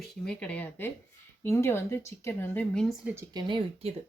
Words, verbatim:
விஷயமே கிடையாது. இங்கே வந்து சிக்கன் வந்து மின்ஸ்டு சிக்கனே விற்கிது.